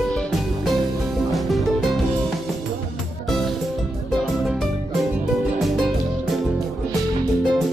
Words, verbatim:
(no speech)